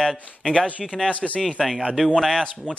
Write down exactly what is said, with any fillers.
And guys, you can ask us anything. I do want to ask once